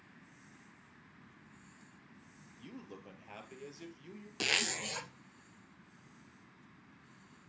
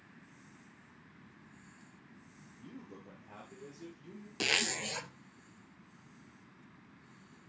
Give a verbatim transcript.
You look unhappy as if you you